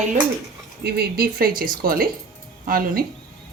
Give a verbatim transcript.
ఆయిల్లో ఇవి deep fry చేసుకోవాలి ఆలుని.